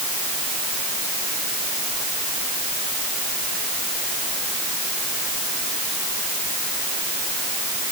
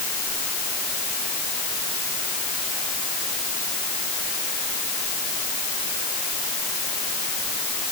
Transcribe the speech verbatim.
(no speech)